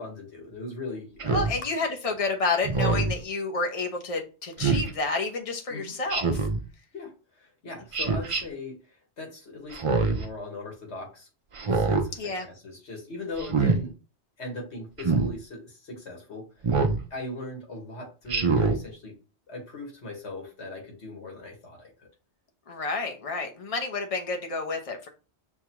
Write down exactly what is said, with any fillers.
Well, and you had to feel good about it knowing that you were able to to achieve that even just for yourself. Mhm. Yeah, so I would say that's at least one of the more unorthodox sense of Yeah. success is just even though it didn't end up being physically su successful, I learned a lot through it, and I essentially I proved to myself that I could do more than I thought I could. Right, right. Money would have been good to go with it for